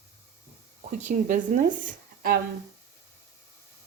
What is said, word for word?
cooking business. Um,